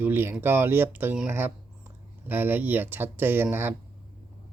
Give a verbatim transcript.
ผิวเหรียญก็เรียบตึงนะครับรายละเอียดชัดเจนนะครับ